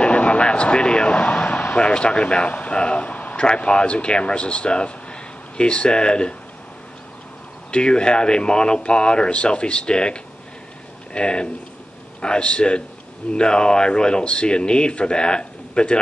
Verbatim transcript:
In my last video, when I was talking about uh, tripods and cameras and stuff, he said, do you have a monopod or a selfie stick? And I said, no, I really don't see a need for that. But then